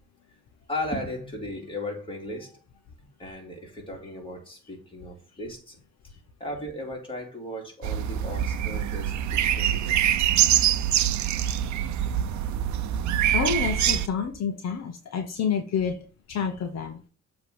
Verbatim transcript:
I'll add it to the ever-growing list. And if you're talking about speaking of lists, have you ever tried to watch all the Oscar best picture winners? Oh, that's a daunting task. I've seen a good chunk of them.